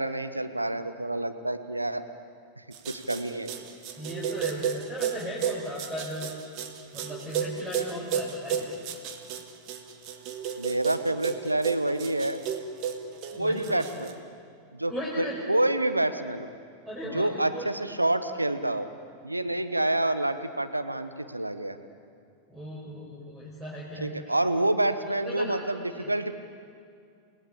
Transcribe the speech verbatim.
नहीं चल पा रहा है, तो लग रहा है कि यार कुछ करना चाहिए। ये तो है सर। वैसे है कौन सा आपका जो मतलब फेवरेट खिलाड़ी कौन सा है? मेरा फेवरेट खिलाड़ी वही है, जो कोई भी कोई भी बैठ सकता है। अरे वाह, अच्छे शॉट्स खेलता है, ये नहीं कि आया और आगे काटा बांध के चला गया। ओह ऐसा है क्या? और वो बैट्समैन तो का नाम मिलियन